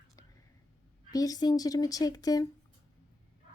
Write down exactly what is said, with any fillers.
Bir zincirimi çektim.